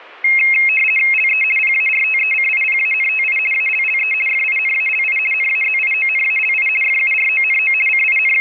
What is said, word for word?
(no speech)